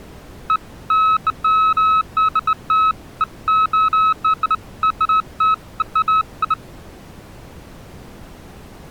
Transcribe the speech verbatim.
(no speech)